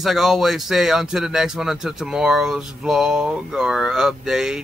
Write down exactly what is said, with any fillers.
Like I always say, until the next one, until tomorrow's vlog or update.